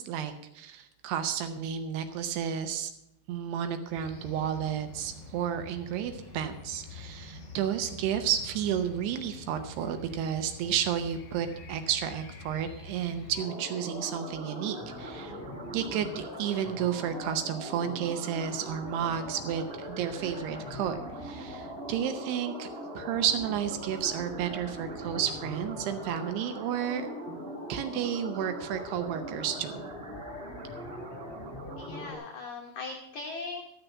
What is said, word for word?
like custom name necklaces, monogrammed wallets, or engraved pens. Those gifts feel really thoughtful because they show you put extra effort into choosing something unique. You could even go for custom phone cases or mugs with their favorite quote. Do you think personalized gifts are better for close friends and family, or can they work for coworkers too? Yeah, um, I think